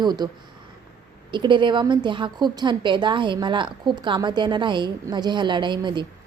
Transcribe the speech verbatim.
होतो. इकडे रेवा म्हणते, हा खूप छान पेदा आहे, मला खूप कामात येणार आहे माझ्या ह्या लढाईमध्ये.